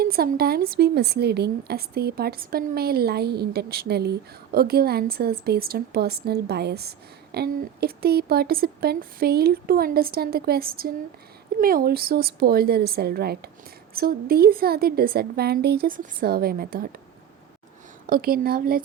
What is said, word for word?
can sometimes be misleading as the participant may lie intentionally or give answers based on personal bias. And if the participant fail to understand the question, it may also spoil the result, right? So these are the disadvantages of survey method. Okay, now let's